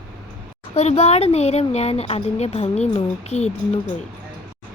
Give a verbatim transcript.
ഒരുപാട് നേരം ഞാൻ അതിൻ്റെ ഭംഗി നോക്കിയിരുന്നു പോയി.